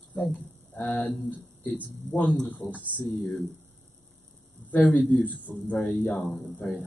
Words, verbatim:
Thank you. And it's wonderful to see you, very beautiful and very young and very